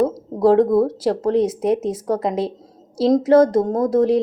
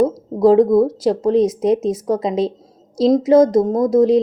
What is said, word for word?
గొడుగు చెప్పులు ఇస్తే తీసుకోకండి. ఇంట్లో దుమ్ము ధూళి